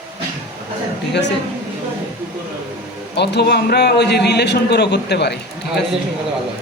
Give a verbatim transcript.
ঠিক আছে, অথবা আমরা ওই যে রিলেশন করে করতে পারি। ঠিক আছে, রিলেশন করে ভালো।